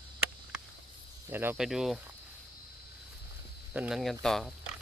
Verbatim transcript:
เดี๋ยวเราไปดูต้นนั้นกันต่อครับ